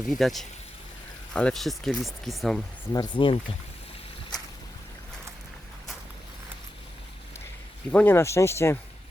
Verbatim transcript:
widać, ale wszystkie listki są zmarznięte. Piwonie na szczęście